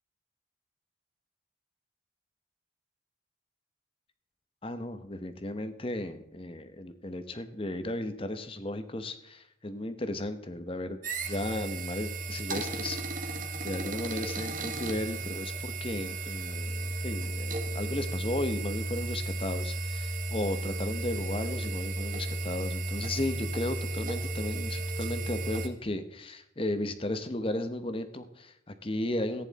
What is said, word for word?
Ah, no, definitivamente eh, el, el hecho de, de ir a visitar estos zoológicos es muy interesante, ¿verdad? Ver ya animales silvestres que de alguna manera están en cautiverio, pero es porque eh, eh, algo les pasó y más bien fueron rescatados, o trataron de robarlos y más bien fueron rescatados. Entonces sí, yo creo totalmente, también estoy totalmente de acuerdo en que eh, visitar estos lugares es muy bonito. Aquí hay un